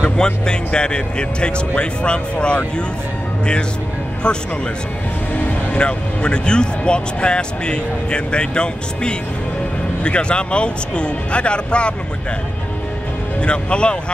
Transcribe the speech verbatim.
The one thing that it, it takes away from for our youth is personalism. You know, when a youth walks past me and they don't speak because I'm old school, I got a problem with that. You know, hello, how